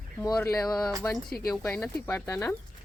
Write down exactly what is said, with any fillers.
મોર લે વંશી કે એવું કાંઈ નથી પાડતા ના.